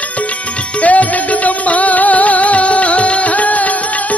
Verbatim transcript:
(no speech)